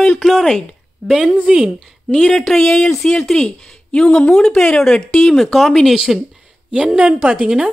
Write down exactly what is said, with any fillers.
chloride, benzene, நீரற்ற A L C L three, இவங்க மூணு பேரோட டீமு காம்பினேஷன் என்னன்னு பார்த்தீங்கன்னா